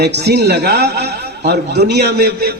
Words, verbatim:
vaccine लगा और दुनिया में